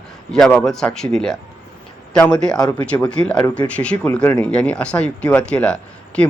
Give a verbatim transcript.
याबाबत साक्षी दिल्या। त्यामध्ये आरोपीचे वकील ॲडव्होकेट शशी कुलकर्णी यांनी असा युक्तिवाद केला की